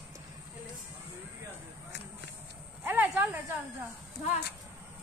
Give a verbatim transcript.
এলা চল চল চল ভাগ